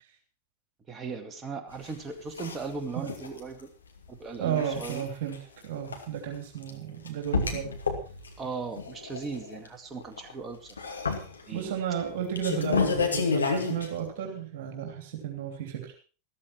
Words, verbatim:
دي حقيقة، بس أنا عارف أنت شُفت أنت ألبوم اللي هو نزّله قريب ده؟ الألب الألبوم اه الصغير اه ده؟ فهمتك، اه ده كان اسمه جدول الضرب. آه، مش لذيذ يعني، حاسّه ما كانش حلو أوي بصراحة، بُص يعني أنا قُلت كده في الأول، بس لمّا سمعته أكتر لا حسيت إن هو في فكرة.